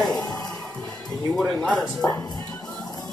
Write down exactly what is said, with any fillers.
And you wouldn't notice it.